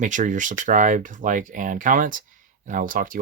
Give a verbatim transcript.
Make sure you're subscribed, like, and comment, and I will talk to you